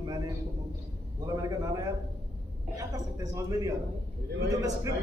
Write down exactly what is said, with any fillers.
मैंने इनको बोला, मैंने कहा नाना यार क्या कर सकते हैं, समझ में नहीं आ रहा, तो मैं स्क्रिप्ट